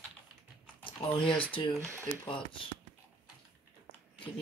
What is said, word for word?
Oh, he has two big pots.